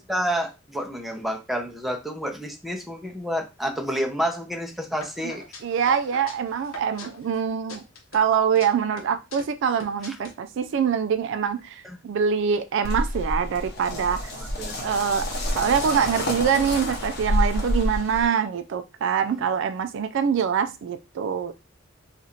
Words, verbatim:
Kita buat mengembangkan sesuatu, buat bisnis mungkin, buat atau beli emas mungkin, investasi. Iya ya, emang em, mm, kalau yang menurut aku sih kalau mau investasi sih mending emang beli emas ya daripada uh, soalnya aku nggak ngerti juga nih investasi yang lain tuh gimana gitu kan. Kalau emas ini kan jelas gitu.